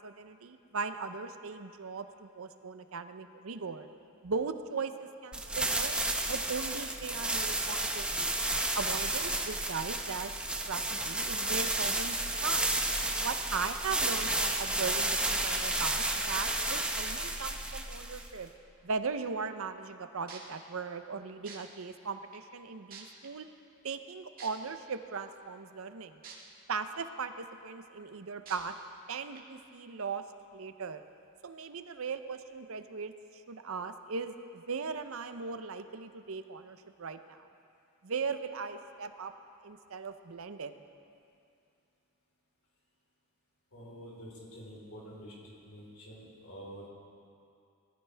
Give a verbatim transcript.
certainty, while others take jobs to postpone academic rigor. Both choices can still work, but only if they are made consciously. Avoidance disguised as strategy is where problems start. What I have learned from observing different career paths is that fulfillment comes from ownership. Whether you are managing a project at work or leading a case competition in B school, taking ownership transforms learning. Passive participants in either path tend to feel lost later. So maybe the real question graduates should ask is, where am I more likely to take ownership right now? Where will I step up instead of blend in? Oh, that's such an important distinction. Uh,